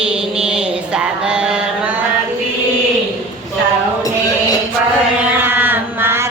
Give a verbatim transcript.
સાગર